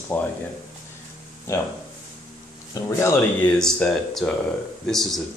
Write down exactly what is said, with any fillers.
supply again. Now, the reality is that uh, this is a